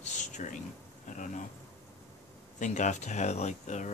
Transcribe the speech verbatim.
string. I don't know. I think I have to have like the